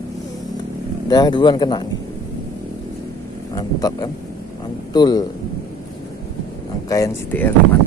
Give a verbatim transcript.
Dah duluan kena nih. Mantap kan? Mantul. Rangkaian C T R mantap.